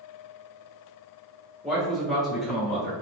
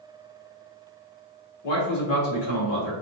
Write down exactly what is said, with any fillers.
Wife was about to become a mother.